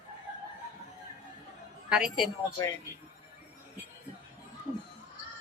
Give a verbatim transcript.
Harrison over.